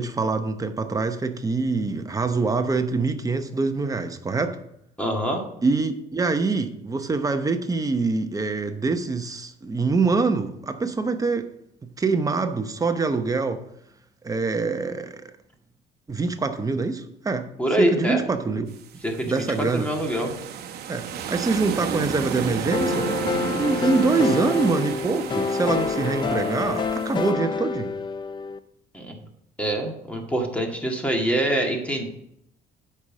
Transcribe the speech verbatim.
falado um tempo atrás que aqui razoável é entre mil e quinhentos e dois mil reais, correto? Aham. E, e aí você vai ver que é, desses, em um ano, a pessoa vai ter queimado só de aluguel é, vinte e quatro mil, não é isso? É, Por cerca aí, de vinte e é. quatro mil Cerca de dessa vinte e quatro grana. mil aluguel. É. Aí se juntar com a reserva de emergência, em dois anos, mano, e pouco, se ela não se reempregar, acabou o dinheiro todinho. É, o importante disso aí é entender.